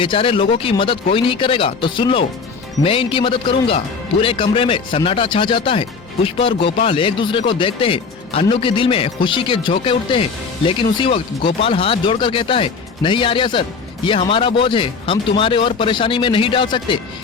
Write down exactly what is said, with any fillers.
बेचारे लोगों की मदद कोई नहीं करेगा तो सुन लो, मैं इनकी मदद करूंगा। पूरे कमरे में सन्नाटा छा जाता है। पुष्पा और गोपाल एक दूसरे को देखते हैं। अन्नू के दिल में खुशी के झोंके उठते हैं, लेकिन उसी वक्त गोपाल हाथ जोड़कर कहता है, नहीं आर्या सर, ये हमारा बोझ है, हम तुम्हारे और परेशानी में नहीं डाल सकते।